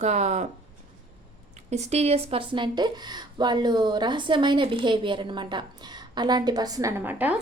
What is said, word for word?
ఒక mysterious person అంటే వాళ్ళు రహస్యమైన బిహేవియర్ అనమాట, అలాంటి పర్సన్ అనమాట.